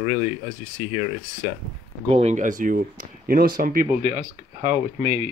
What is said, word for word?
Really, as you see here, it's uh, going as you you know some people they ask how it may